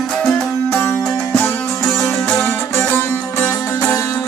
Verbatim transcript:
(no speech)